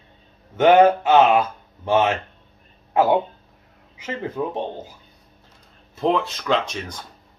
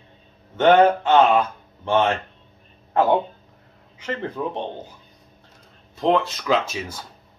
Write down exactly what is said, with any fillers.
There are my, hello, see me through a bottle, porch scratchings.